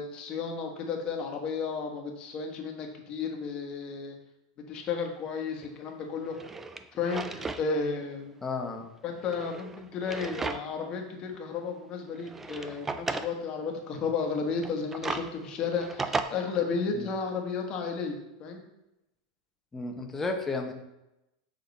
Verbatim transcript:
الصيانة وكده تلاقي العربية ما بتصينش منك كتير، ب- بتشتغل كويس الكلام ده كله، فاهم؟ آه، اه فانت ممكن تلاقي عربيات كتير كهرباء مناسبة ليك. آه، وفي نفس الوقت العربيات الكهرباء أغلبيتها زي ما أنا شفت في الشارع أغلبيتها عربيات عائلية، فاهم؟ مم. انت شايف يعني